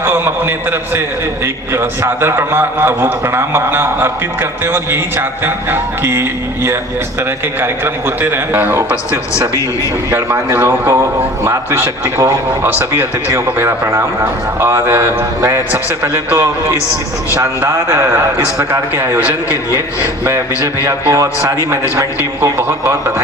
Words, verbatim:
तो हम अपने तरफ से एक सादर प्रणाम अपना अर्पित करते हैं और यही चाहते हैं कि ये इस तरह के कार्यक्रम होते रहें। उपस्थित सभी गणमान्य लोगों को, मातृशक्ति को और सभी अतिथियों को मेरा प्रणाम। और मैं सबसे पहले तो इस शानदार इस प्रकार के आयोजन के लिए मैं विजय भैया को और सारी मैनेजमेंट टीम को बहुत बहुत बधाई